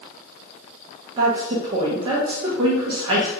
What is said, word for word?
That's the point. That's the point precisely.